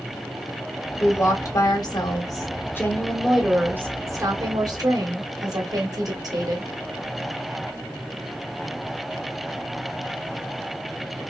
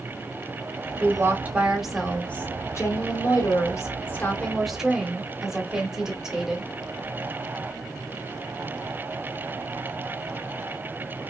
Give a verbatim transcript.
We walked by ourselves, genuine loiterers, stopping or straying, as our fancy dictated.